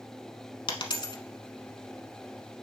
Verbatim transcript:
(no speech)